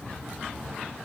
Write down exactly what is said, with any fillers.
(no speech)